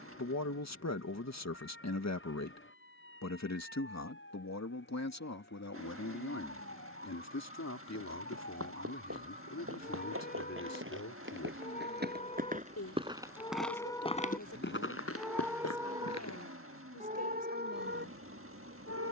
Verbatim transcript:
the water will spread over the surface and evaporate. But if it is too hot, the water will glance off without wetting the iron. And if this drop be allowed to fall on the hand, it will be found that it is still